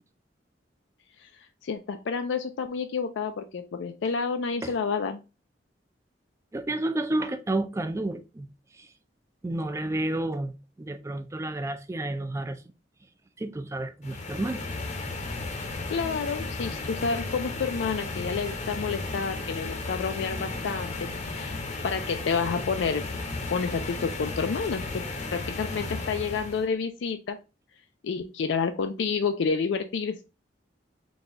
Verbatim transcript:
Si está esperando eso, está muy equivocada porque por este lado nadie se la va a dar. Yo pienso que eso es lo que está buscando, porque no le veo de pronto la gracia a enojarse. Si tú sabes cómo es tu hermana. Claro, si tú sabes cómo es tu hermana, que ella le gusta molestar, que le gusta bromear bastante, ¿para qué te vas a poner con esa actitud por tu hermana? Que prácticamente está llegando de visita y quiere hablar contigo, quiere divertirse.